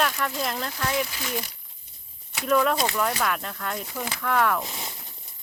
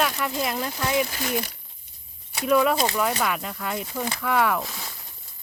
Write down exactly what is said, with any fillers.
ราคาแพงนะคะเอฟพีกิโลละหกร้อยบาทนะคะเห็ดเพิ่งข้าว